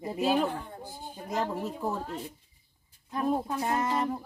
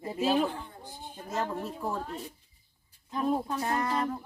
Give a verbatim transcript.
เดี๋ยวเลี้ยวเลี้ยวบ่มีโกนอีกทางลูกทางทาง